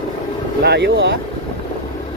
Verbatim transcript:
Layo ah.